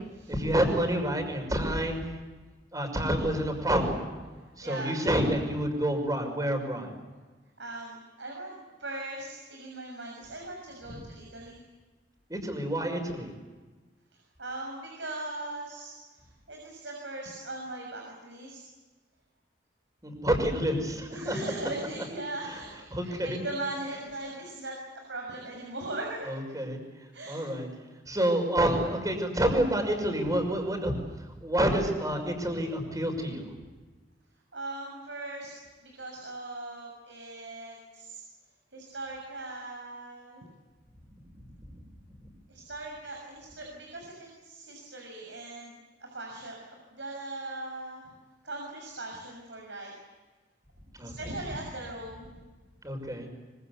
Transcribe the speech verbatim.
If you had money, right, and time, uh, time wasn't a problem. So you Yeah. say that you would go abroad. Where abroad? Um, I will first in my mind is I want to go to Italy. Italy. Why Italy? Um, because it is the first on my bucket list. Bucket list. Yeah, if the Okay. money and time is not a problem anymore. Okay. All right. So, um, okay. So tell me about Italy. What, what, what? Uh, why does uh, Italy appeal to you? Um, first because of its historical, historical, history, because of its history and a fashion, the country's passion for life, Okay. especially at the Rome. Okay.